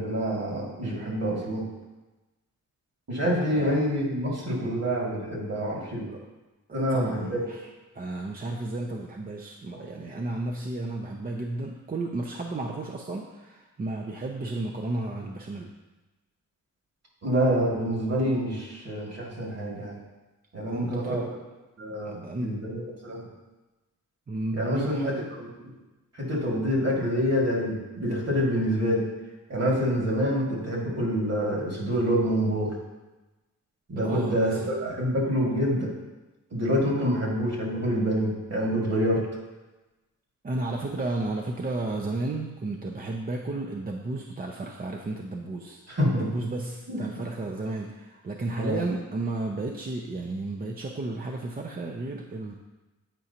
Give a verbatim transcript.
أنا مش بحبها أصلا. مش عارف ليه، مع إن مصر كلها بتحبها، معرفش ليه بقى. أنا ما بحبهاش. آه مش عارف ازاي انت ما بتحبهاش. ما- يعني انا عن نفسي انا بحبها جدا. كل ما فيش حد ما اعرفوش اصلا ما بيحبش المكرونه البشاميل. لا لا، بالنسبة لي مش مش أحسن حاجة يعني. يعني ممكن أقول اه أم- بالنسبة لي مثلا، يعني مثلا أم- حتة حتة تفضيل الأكل ديت يعني بتختلف بالنسبة لي. يعني مثلا زمان كنت أحب آكل آه، صدور اللي هو الممبار. ده كنت اه بس أحب أكله جدا. دلوقتي ممكن ما أحبوش، أحب آكل البانيه، يعني أنا اتغيرت. انا على فكره انا على فكره زمان كنت بحب اكل الدبوس بتاع الفرخه. عارف انت الدبوس الدبوس بس بتاع الفرخه زمان. لكن اه. حاليا ما بقتش يعني ما بقتش اكل حاجه في الفرخه غير